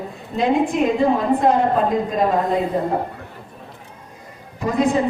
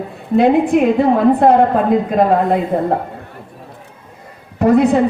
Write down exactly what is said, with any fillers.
நினைச்சு எது மனசார பண்ணிருக்கிற வேலை இதெல்லாம் பொசிஷன்